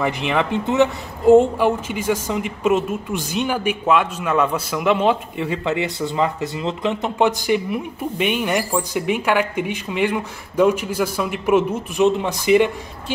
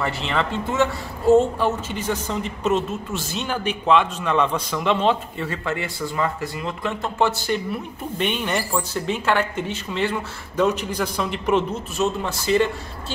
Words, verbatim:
na pintura, ou a utilização de produtos inadequados na lavação da moto. Eu reparei essas marcas em outro canto, então pode ser muito bem, né? Pode ser bem característico mesmo da utilização de produtos ou de uma cera que